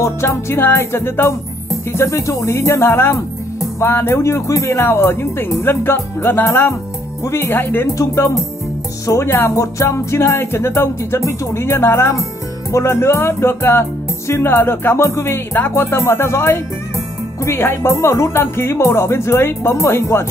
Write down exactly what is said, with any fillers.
một trăm chín mươi hai Trần Nhân Tông, thị trấn Vinh Trụ, Lý Nhân, Hà Nam. Và nếu như quý vị nào ở những tỉnh lân cận gần Hà Nam, quý vị hãy đến trung tâm số nhà một trăm chín mươi hai Trần Nhân Tông, thị trấn Vinh Trụ, Lý Nhân, Hà Nam. Một lần nữa được uh, xin uh, được cảm ơn quý vị đã quan tâm và theo dõi. Quý vị hãy bấm vào nút đăng ký màu đỏ bên dưới, bấm vào hình quả